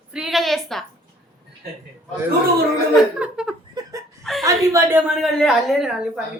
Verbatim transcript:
ఫ్రీగా చేస్తా. Happy birthday మనగాళ్ళే అల్లేనే అల్లి పని